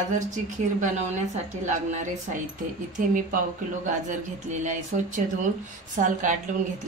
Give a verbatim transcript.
गाजरची खीर बनवण्यासाठी लागणारे साहित्य इथे मी पाव किलो गाजर घेतलेले आहे। स्वच्छ धुवून साल काढून घेतले।